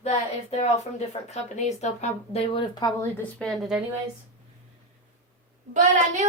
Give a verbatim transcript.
that if they're all from different companies, they'll prob- they would have probably disbanded anyways. But I knew